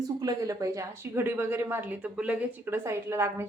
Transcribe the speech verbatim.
सुकलं गेलं पाहिजे. अशी घडी वगैरे मारली तर लगेच इकडं साईडला लागण्याची